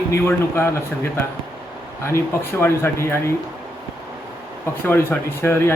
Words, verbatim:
निवडणुका लक्षात घेता आणि पक्षवाढीसाठी आणि पक्षवाढीसाठी शहरी